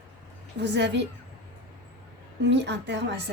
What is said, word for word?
vous avez mis un terme à cette